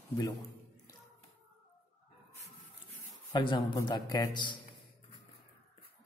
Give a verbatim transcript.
below. For example, the cats